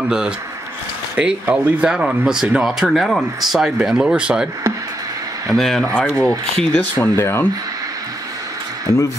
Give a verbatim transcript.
The eight, I'll leave that on, let's see, no, I'll turn that on sideband, lower side, and then I will key this one down and move